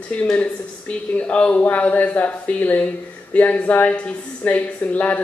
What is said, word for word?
Two minutes of speaking, oh wow, there's that feeling. The anxiety snakes and ladders.